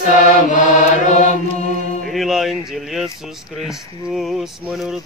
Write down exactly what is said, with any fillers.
bersama rohmu. Inilah Injil Yesus Kristus menurut